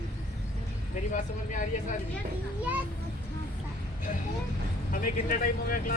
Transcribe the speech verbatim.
मेरी बात समझ में आ रही है सारी? हमें कितना टाइम हो गया क्लास